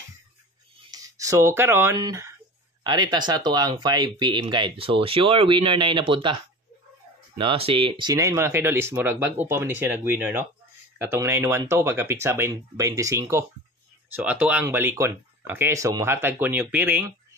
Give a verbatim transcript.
So karon arita sa to ang five P M guide. So sure winner na napunta. No, si si nine mga kaidol is murag bag-o pa man ni siya nag-winner, no. Katong nine one to pagka pizza twenty-five. So ato ang balikon. Okay, so muhatag ko niyog piring